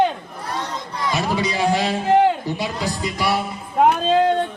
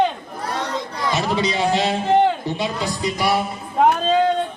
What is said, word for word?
அடுத்தபடியாக உமர் தஸ்திகா